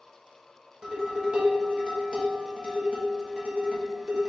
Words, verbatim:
(no speech)